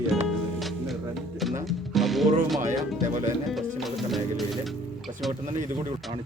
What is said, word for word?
red എന്ന അപൂർവമായ അതേപോലെ തന്നെ പശ്ചിമഘട്ട മേഖലയിലെ പശ്ചിമഘട്ടം തന്നെ ഇതുകൂടി ആണ്